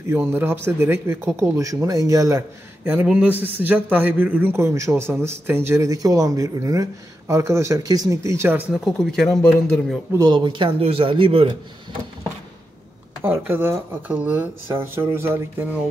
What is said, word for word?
iyonları hapsederek ve koku oluşumunu engeller. Yani bunda siz sıcak dahi bir ürün koymuş olsanız, tenceredeki olan bir ürünü arkadaşlar kesinlikle içerisinde koku bir kere barındırmıyor. Bu dolabın kendi özelliği böyle. Arkada akıllı sensör özelliklerinin olduğu